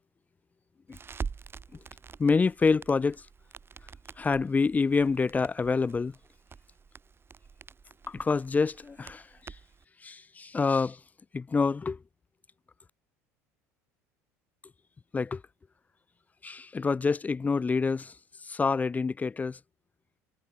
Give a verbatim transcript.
Many failed projects had E V M data available. It was just uh, ignored, like it was just ignored. Leaders saw red indicators